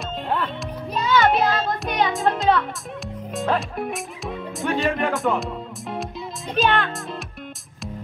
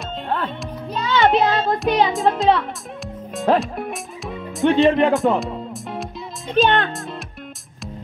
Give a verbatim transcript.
Ah. Ya, biar você aku bergerak. Hah? Sweet dia biar kau. Dia.